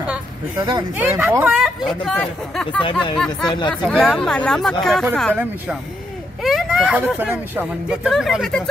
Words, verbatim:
בסדר, אני אסיים פה? אמא, כואב לי כואב. נסיים להציג. למה? למה ככה? אתה יכול לצלם משם. אמא! אתה יכול לצלם משם, אני מבקש לך להתרחק.